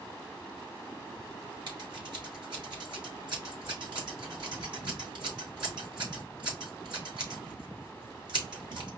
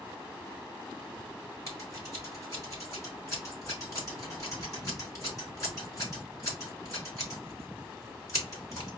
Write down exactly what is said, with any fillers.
(no speech)